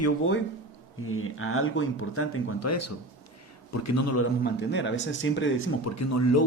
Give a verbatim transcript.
Yo voy eh, a algo importante en cuanto a eso. ¿Por qué no nos logramos mantener? A veces siempre decimos, ¿por qué no logro